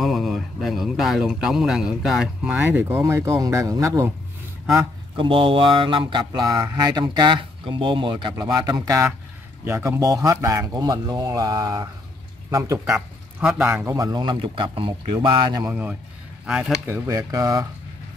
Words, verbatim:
Đó mọi người, đang ẩn tay luôn, trống đang ẩn tay, máy thì có mấy con đang ẩn nách luôn ha. Combo năm cặp là hai trăm k, combo mười cặp là ba trăm k, và combo hết đàn của mình luôn là năm mươi cặp, hết đàn của mình luôn năm mươi cặp là một triệu ba nha mọi người. Ai thích cứ việc uh,